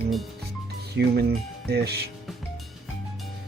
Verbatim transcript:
human-ish.